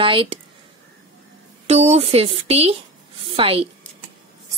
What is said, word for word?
Write two hundred fifty-five.